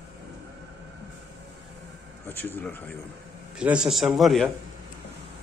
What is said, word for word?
Kaçırdılar hayvanı. Prenses sen var ya,